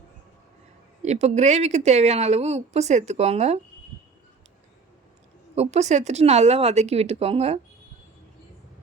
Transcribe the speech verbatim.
இப்போ கிரேவிக்கு தேவையான அளவு உப்பு சேர்த்துக்கோங்க. உப்பு சேர்த்துட்டு நல்லா வதக்கி விட்டுக்கோங்க.